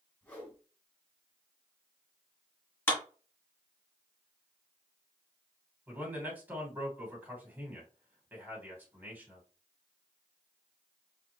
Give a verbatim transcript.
Like when the next dawn broke over Cartagena, they had the explanation of